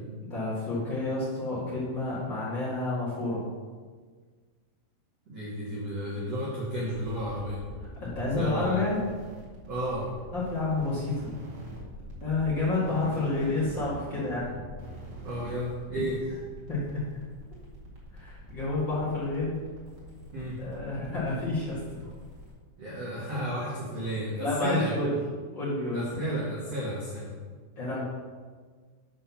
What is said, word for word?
ده في تركيا يا اسطى كلمة معناها نافورة. دي دي, دي بال- باللغة التركية مش باللغة العربية. انت عايزها بالعربي يعني؟ يعني؟ اه. طب يا عم بسيطة. آه، إجابات بحرف الغين، إيه الصعب في كده يعني؟ اه يلا ايه. إجابات بحرف الغين. مم. آه، مفيش يا اسطى. يا- واحد صفر ليا، لا غسالة معلش، يا قول بابا. لي قول لي قول لي. غسالة غسالة غسالة. يا لهوي.